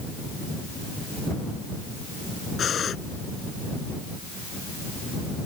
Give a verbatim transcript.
(no speech)